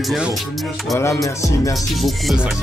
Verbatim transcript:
Bien. Voilà, merci, merci beaucoup. Merci.